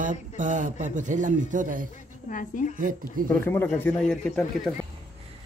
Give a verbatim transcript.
Para hacer la mitad. Gracias. Produjimos la canción ayer, ¿qué tal? ¿Qué tal?